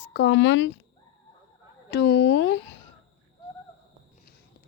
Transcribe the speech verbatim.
common to